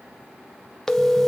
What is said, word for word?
(no speech)